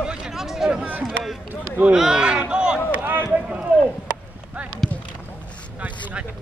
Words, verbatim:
Oeh.